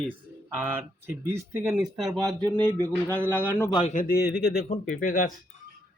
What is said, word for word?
বীজ, আর সেই বীজ থেকে নিস্তার পাওয়ার জন্যই বেগুন গাছ লাগানো। বা এদিকে দেখুন পেঁপে গাছ